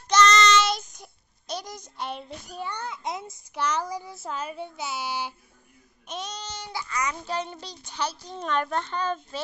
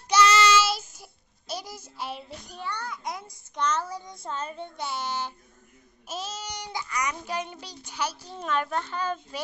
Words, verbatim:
Guys, it is over here and Scarlett is over there. And I'm going to be taking over her video.